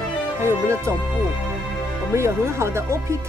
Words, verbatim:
还有我们的总部，我们有很好的 O P